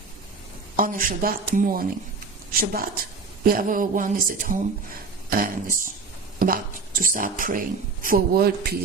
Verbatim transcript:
on a Shabbat morning. Shabbat, wherever one is at home and is about to start praying for world peace.